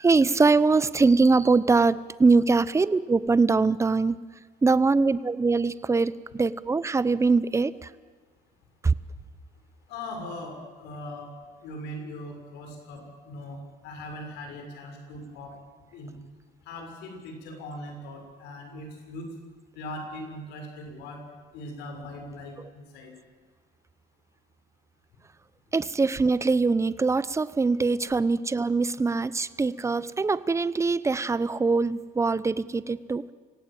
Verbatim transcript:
Hey, so I was thinking about that new cafe that opened downtown, the one with the really quirk decor. Have you been it? Oh, oh uh, you mean you close up? No, I haven't had a chance to pop in. Have seen picture online thought, and it looks pretty interesting. What is the vibe like inside? It's definitely unique. Lots of vintage furniture, mismatched teacups, and apparently they have a whole wall dedicated to